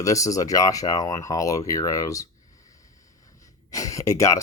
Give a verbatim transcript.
This is a Josh Allen Hollow Heroes. It got a